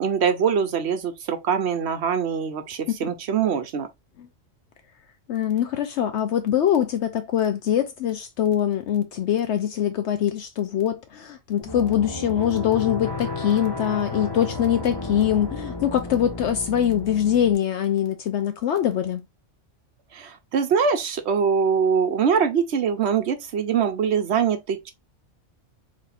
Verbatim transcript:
Им дай волю, залезут с руками, ногами и вообще всем, чем можно. Э, ну хорошо, а вот было у тебя такое в детстве, что, м, тебе родители говорили, что вот там твой будущий муж должен быть таким-то и точно не таким? Ну, как-то вот, э, свои убеждения они на тебя накладывали? Ты знаешь, э, у меня родители в моем детстве, видимо, были заняты ч